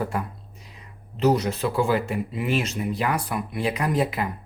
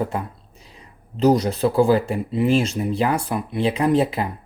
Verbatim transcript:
Дуже соковите, ніжне м'ясо, м'яке-м'яке.